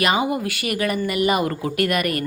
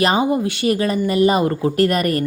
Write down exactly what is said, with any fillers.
ಯಾವ ವಿಷಯಗಳನ್ನೆಲ್ಲ ಅವರು ಕೊಟ್ಟಿದ್ದಾರೆ